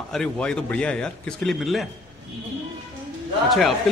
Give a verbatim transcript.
अरे वाह, ये तो बढ़िया है यार। किसके लिए मिल रहे हैं? अच्छा, आपके